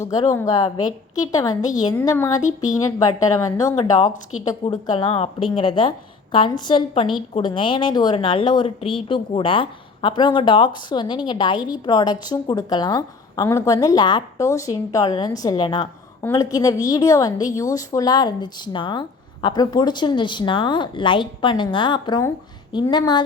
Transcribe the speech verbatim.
Sugar உங்கள் வெட்கிட்ட வந்து எந்த மாதிரி பீனட் பட்டரை வந்து உங்கள் டாக்ஸ் கிட்ட கொடுக்கலாம் அப்படிங்கிறத கன்சல்ட் பண்ணிட்டு கொடுங்க. ஏன்னா இது ஒரு நல்ல ஒரு ட்ரீட்டும் கூட. அப்புறம் உங்கள் டாக்ஸ் வந்து நீங்கள் டைரி ப்ராடக்ட்ஸும் கொடுக்கலாம் அவங்களுக்கு வந்து லாக்டோஸ் இன்டாலரன்ஸ் இல்லைனா. உங்களுக்கு இந்த வீடியோ வந்து யூஸ்ஃபுல்லாக இருந்துச்சுன்னா அப்புறம் பிடிச்சிருந்துச்சுன்னா லைக் பண்ணுங்கள். அப்புறம் இந்த மாதிரி